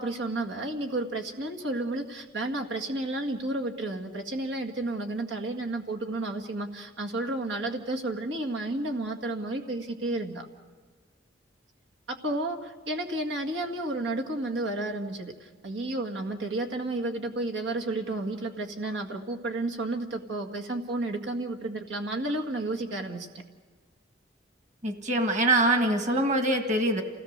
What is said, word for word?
அப்படி சொன்னவ, இன்னைக்கு ஒரு பிரச்சனைன்னு சொல்லும்பொழுது, "வேண்டாம் பிரச்சனையெல்லாம் நீ தூர விட்டுரு. அந்த பிரச்சனையெல்லாம் எடுத்துன்னு உனக்கு என்ன தலையில என்ன போட்டுக்கணும்னு அவசியமா? நான் சொல்றேன் உன் நல்லதுக்கு தான் சொல்றேன்னு" என் மைண்ட மாத்துற மாரி பேசிட்டே இருந்தா. அப்போ எனக்கு என்ன அறியாமயே ஒரு நடுக்கம் வந்து வர ஆரம்பிச்சது. ஐய்யய்யோ! நம்ம தெரியாத்தனமா இவ கிட்ட போய் இத வேற சொல்லிட்டோம். வீட்ல பிரச்சனை. நான் அப்புறம் கூப்பிடுறேன்னு சொன்னது தப்போ! பேசாம ஃபோன் எடுக்காமயே விட்டுருந்துருக்கலாமா? அந்த அளவுக்கு நான் யோசிக்க ஆரம்பிச்சுட்டேன். நிச்சயமா. ஏன்னா, நீங்க சொல்லும்பொழுதே தெரியுது.